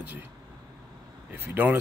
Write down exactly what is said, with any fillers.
If you don't